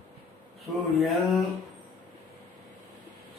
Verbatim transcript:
So yang